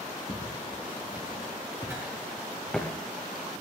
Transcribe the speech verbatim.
(no speech)